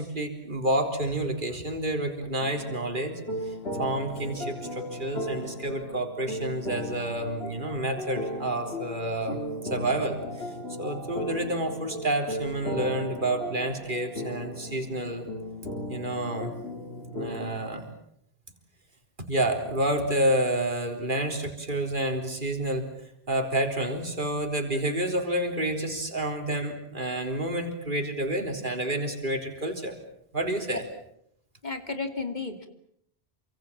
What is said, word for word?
Simply walked to a new location, they recognized knowledge, formed kinship structures, and discovered corporations as a you know method of uh, survival. So through the rhythm of footsteps, human learned about landscapes and seasonal, you know, uh, yeah, about the land structures and the seasonal uh, patterns. So the behaviors of living creatures around them, and movement created awareness, and awareness created culture. What do you say? Yeah, correct indeed.